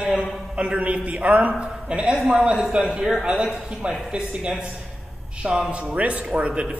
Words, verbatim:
underneath the arm. And as Marla has done here, I like to keep my fist against Sean's wrist or the